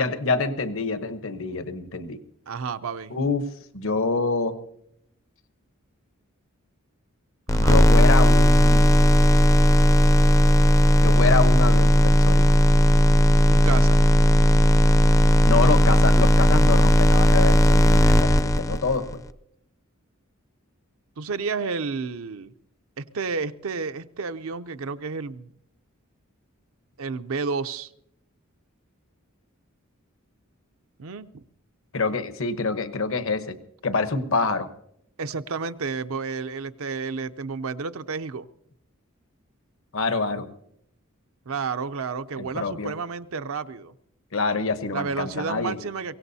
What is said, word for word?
Ya te, ya te entendí, ya te entendí, ya te entendí. Ajá, papi. Uf, yo... Yo fuera un... Yo fuera un avión supersónico. Un caza. No, los cazas, los cazas no rompen la barrera de sonido. No todos, pues. Tú serías el... Este, este, este avión que creo que es el... El B dos. ¿Mm? Creo que, sí, creo que, creo que es ese, que parece un pájaro. Exactamente, el, el, este, el, este bombardero estratégico. Claro, claro. Claro, claro, que El vuela propio. supremamente rápido. Claro, y así no La alcanza velocidad nadie. máxima que,